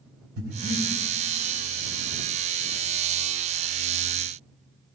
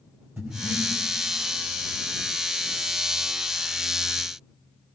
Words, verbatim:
(no speech)